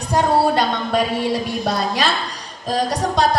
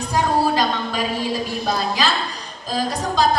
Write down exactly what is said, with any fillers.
seru dan memberi lebih banyak uh, kesempatan